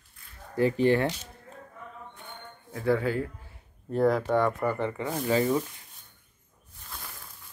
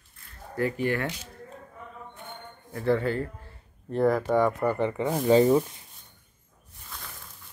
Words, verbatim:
एक ये है, इधर है ये ये रहता है आपका करकरा ड्राई फ्रूट्स।